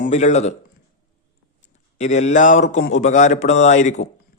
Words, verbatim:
മുമ്പിലുള്ളത് ഇത് എല്ലാവർക്കും ഉപകാരപ്പെടുന്നതായിരിക്കും.